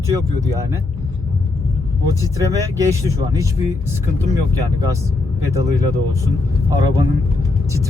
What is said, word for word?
yapıyordu yani. O titreme geçti şu an. Hiçbir sıkıntım yok yani gaz pedalıyla da olsun. Arabanın titre